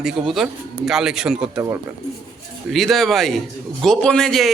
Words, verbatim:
কবুতর কালেকশন করতে পারবেন। হৃদয় ভাই, গোপনে যে